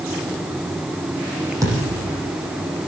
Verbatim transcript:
(no speech)